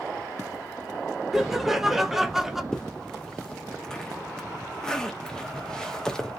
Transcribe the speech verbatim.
(no speech)